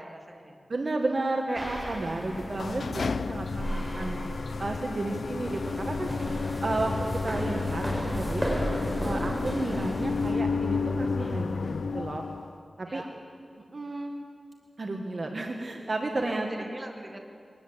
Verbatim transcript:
rasanya? Benar benar, kayak rasa baru gitu, alhamdulillah sih kita nggak makan, eee, sejenis ini gitu. Karena kan, eee, waktu kita lihat tadi, eee, aku ngiranya kayak ini tuh nasi Hainan gitu loh. Tapi Ya. mhm, aduh ngiler. Tapi Kenapa ternyata jadi ngiler nih kan?